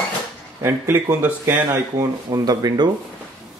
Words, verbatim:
and click on the scan icon on the window.